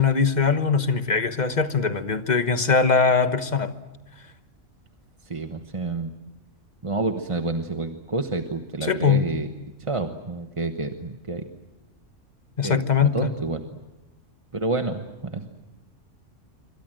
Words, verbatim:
persona dice algo no significa que sea cierto, independiente de quién sea la persona. Sí, pues, sí, no, porque se me pueden decir cualquier cosa y tú te la Sí, pues, crees y chao, que, que, que hay. Es como exactamente. tonto igual. Pero bueno,